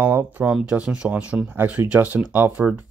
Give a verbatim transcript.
Follow-up from Justin Swanstrom. Actually, Justin offered